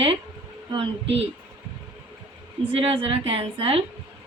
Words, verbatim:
twenty. zero zero cancel.